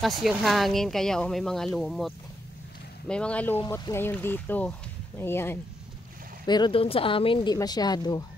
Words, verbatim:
Kasi yung hangin kaya oh, may mga lumot. May mga lumot ngayon dito. Ayan. Pero doon sa amin di masyado.